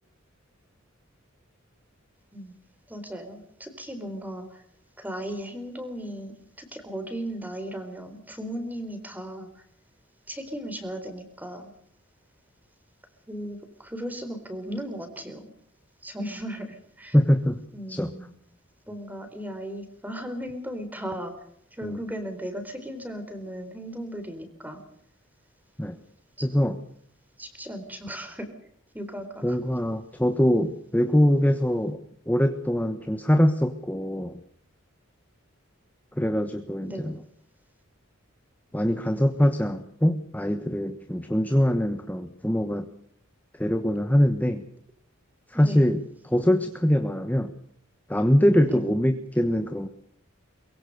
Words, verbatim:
음, 맞아요. 특히 뭔가 그 아이의 행동이 특히 어린 나이라면 부모님이 다 책임을 져야 되니까 그, 그럴 수밖에 없는 것 같아요. 정말. 그쵸. 음, 뭔가 이 아이가 하는 행동이 다 음, 결국에는 내가 책임져야 되는 행동들이니까 네. 그래서 쉽지 않죠. 육아가. 뭔가 저도 외국에서 오랫동안 좀 살았었고, 그래가지고 이제 네. 많이 간섭하지 않고 아이들을 좀 존중하는 그런 부모가 되려고는 하는데, 네. 사실 더 솔직하게 말하면 남들을 또 네. 못 믿겠는 그런